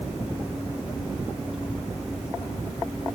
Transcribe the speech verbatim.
(no speech)